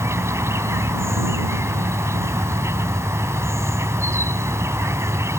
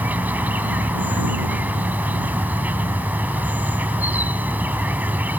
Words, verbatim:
(no speech)